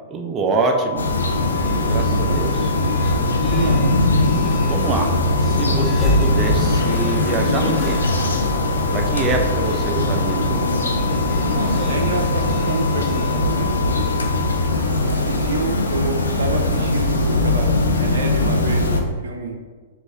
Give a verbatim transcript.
Tudo ótimo, graças a Deus. E vamos lá, se você pudesse viajar no tempo, pra que época você gostaria de ir? Eu gostava de assistir um filme chamado Veneno, uma vez